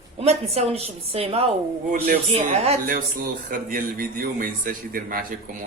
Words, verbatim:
وما تنساونيش بالصيمه واللي وصل اللي وصل للاخر ديال الفيديو ما ينساش يدير معنا شي كومونتير